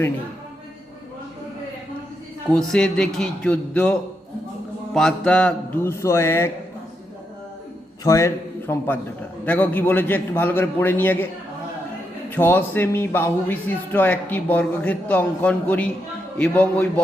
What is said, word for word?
কোষে দেখি চোদ্দ পাতা দুশো এক ছয়ের সম্পাদ্যটা দেখো কি বলেছে, একটু ভালো করে পড়ে নিয়ে আগে। ছ সেমি বাহু বিশিষ্ট একটি বর্গক্ষেত্র অঙ্কন করি এবং ওই